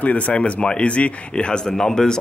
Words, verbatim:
the same as my Izzy. It has the numbers